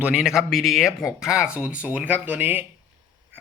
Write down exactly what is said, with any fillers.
ตัวนี้นะครับ บี ดี เอฟ หกห้าศูนย์ศูนย์ครับตัวนี้